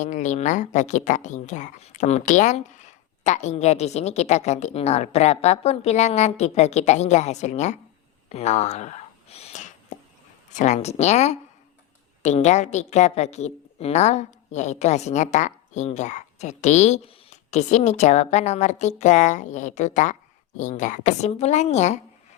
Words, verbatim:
lima bagi tak hingga. Kemudian tak hingga di sini kita ganti nol. Berapapun bilangan dibagi tak hingga hasilnya nol. Selanjutnya tinggal tiga bagi nol, yaitu hasilnya tak hingga. Jadi di sini jawaban nomor tiga yaitu tak hingga. Kesimpulannya,